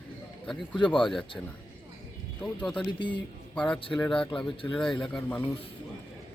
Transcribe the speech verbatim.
তাকে খুঁজে পাওয়া যাচ্ছে না। তো যথারীতি পাড়ার ছেলেরা, ক্লাবের ছেলেরা, এলাকার মানুষ